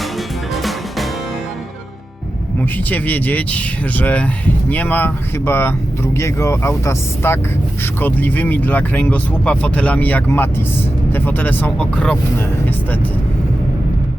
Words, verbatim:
Musicie wiedzieć, że nie ma chyba drugiego auta z tak szkodliwymi dla kręgosłupa fotelami jak Matiz. Te fotele są okropne, niestety.